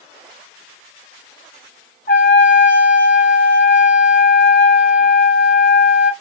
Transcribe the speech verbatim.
(no speech)